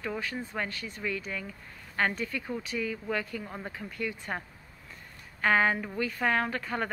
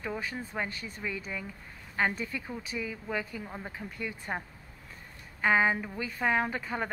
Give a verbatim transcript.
distortions when she's reading and difficulty working on the computer. And we found a colour that